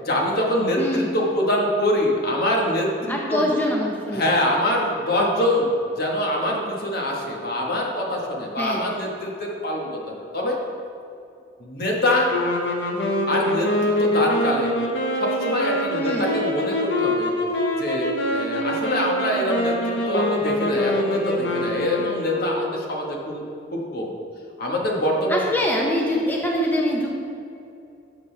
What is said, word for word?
যে আমি যখন নেতৃত্ব প্রদান করি আমার নেতৃত্ব হ্যাঁ আমার দশ জন যেন আমার পিছনে আসে বা আমার কথা শুনে বা আমার নেতৃত্বের পালন করতে হবে। তবে নেতা আর নেতৃত্ব দান কালে সবসময় একটা নেতাকে মনে করতে হবে যে আসলে আমরা এরকম নেতৃত্ব আমরা দেখি না, এমন নেতা দেখি না, এরকম নেতা আমাদের সমাজে খুব খুব কম। আমাদের বর্তমানে আসলে আমি এখানে যদি আমি